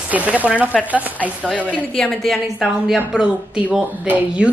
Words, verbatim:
siempre que ponen ofertas, ahí estoy. Obviamente. Definitivamente ya necesitaba un día productivo de YouTube.